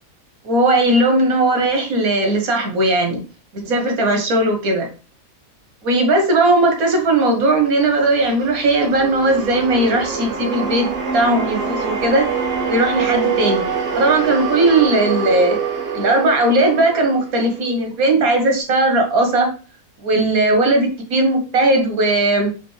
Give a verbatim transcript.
وهو قايل لهم ان هو رايح ل- لصاحبه يعني، بتسافر تبع الشغل وكده. وبس بقى هما اكتشفوا الموضوع من هنا، بدأوا يعملوا حيل بقى ان هو ازاي ما يروحش يسيب البيت بتاعهم ويفوز وكده ويروح لحد تاني. فطبعا كانوا كل ال ال الاربع اولاد بقى كانوا مختلفين. البنت عايزه تشتغل رقاصه، والولد الكبير مجتهد و